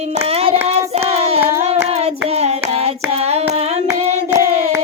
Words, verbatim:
मारा सालवा जरा छावा में दे